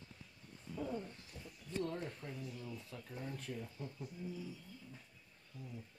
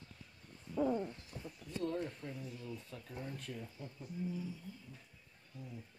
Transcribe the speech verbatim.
You are a friendly little sucker, aren't you? Mm-hmm.